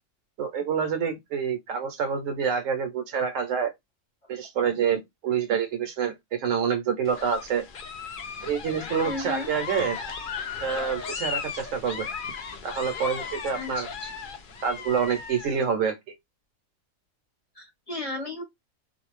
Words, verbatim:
তো এগুলা যদি এই কাগজ টাগজ যদি আগে আগে গুছিয়ে রাখা যায়, বিশেষ করে যে পুলিশ ভেরিফিকেশনের এখানে অনেক জটিলতা আছে, এই জিনিসগুলো হচ্ছে আগে আগে আহ, গুছিয়ে রাখার চেষ্টা করবে, তাহলে পরবর্তীতে আপনার কাজগুলো অনেক ইজিলি হবে আর কি। হ্যাঁ আমি